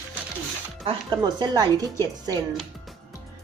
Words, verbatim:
อ่ะกำหนดเส้นลายอยู่ที่เจ็ดเซน